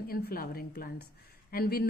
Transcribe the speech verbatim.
in flowering plants. And we know